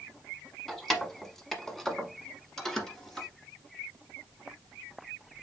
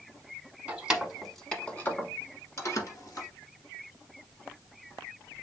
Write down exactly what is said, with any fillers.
(no speech)